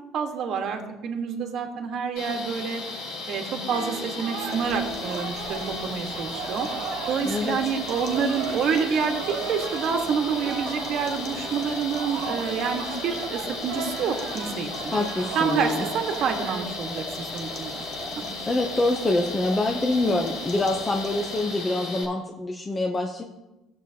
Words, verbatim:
fazla var. Artık günümüzde zaten her yer, böyle, eee, çok fazla seçenek sunarak, eee, müşteri toplamaya çalışıyor. Dolayısıyla, Evet. hani, onların o öyle bir yerde değil de, işte, daha sana da uyabilecek bir yerde buluşmalarının, eee, yani, hiçbir, eee, sakıncası yok kimse için. Tam Haklısın tersine ya. sen de faydalanmış olacaksın sonucunda. Evet, doğru söylüyorsun. Ya, belki de bilmiyorum, biraz sen böyle söyleyince biraz da mantıklı düşünmeye başlayıp